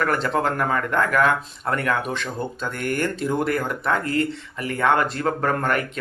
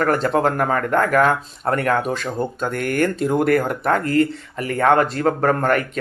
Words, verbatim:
ಜಪವನ್ನು ಮಾಡಿದಾಗ ಅವನಿಗೆ ಆ ದೋಷ ಹೋಗ್ತದೆ ಅಂತಿರುವುದೇ ಹೊರತಾಗಿ ಅಲ್ಲಿ ಯಾವ ಜೀವಬ್ರಹ್ಮರ ಐಕ್ಯ